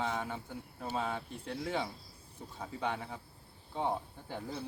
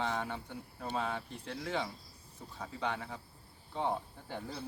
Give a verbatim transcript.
มานำเรามาพรีเซนต์เรื่องสุขาภิบาลนะครับก็ตั้งแต่เริ่ม